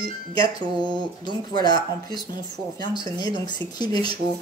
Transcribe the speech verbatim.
gâteau. Donc voilà, en plus mon four vient de sonner, donc c'est qu'il est chaud.